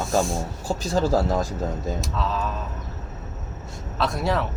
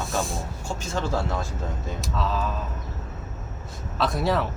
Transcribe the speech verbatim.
아까 뭐 커피 사러도 안 나가신다는데. 아, 아 그냥